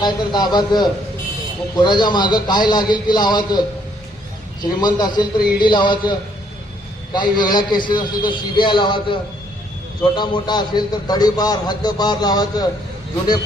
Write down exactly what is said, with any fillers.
काय तर दाबाचं, मग कोणाच्या मागं काय लागेल ती लावायचं. श्रीमंत असेल तर ईडी लावायचं, काही वेगळ्या केसेस असतील तर सीबीआय लावायचं, छोटा मोठा असेल तर तडीपार हद्दपार लावायचं. जुने